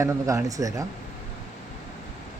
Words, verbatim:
ഞാനൊന്ന് കാണിച്ചു തരാം.